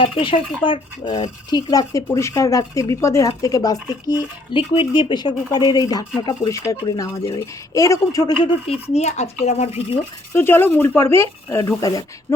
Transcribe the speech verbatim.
Pressure cooker ঠিক রাখতে, পরিষ্কার রাখতে, বিপদের হাত থেকে বাঁচতে কি লিকুইড দিয়ে প্রেশার কুকারের এই ঢাকনাটা পরিষ্কার করে নেওয়া যাবে, এরকম ছোট ছোট টিপস নিয়ে আজকের আমার ভিডিও। তো চলো মূল পর্বে ঢোকা যাক।